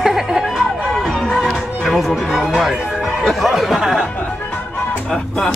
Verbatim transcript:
Emil's looking the wrong way.